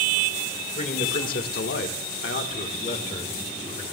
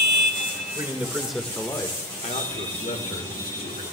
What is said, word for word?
Bringing the princess to life. I ought to have left her.